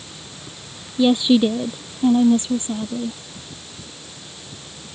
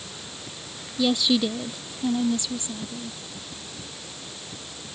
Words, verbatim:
Yes, she did, and I miss her sadly.